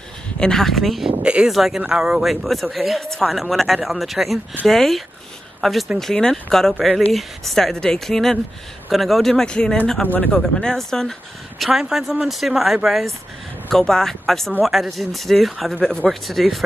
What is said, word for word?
in Hackney. It is like an hour away, but it's okay, it's fine. I'm gonna edit on the train. Today I've just been cleaning, got up early, started the day cleaning, gonna go do my cleaning, I'm gonna go get my nails done, try and find someone to do my eyebrows, go back. I have some more editing to do, I have a bit of work to do for